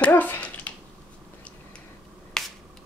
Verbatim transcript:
rough.